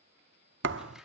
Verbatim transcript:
(no speech)